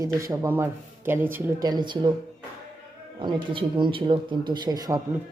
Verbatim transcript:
এদের সব আমার ক্যালে ছিল, ট্যালে ছিল, অনেক কিছু গুণ ছিল, কিন্তু সেই সব